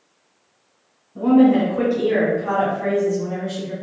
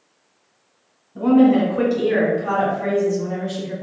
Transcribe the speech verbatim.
The woman had a quick ear and caught up phrases whenever she heard